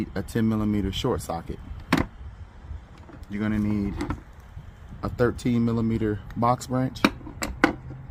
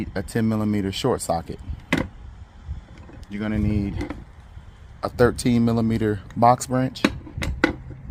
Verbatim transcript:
a ten millimeter short socket. You're going to need a thirteen millimeter box wrench,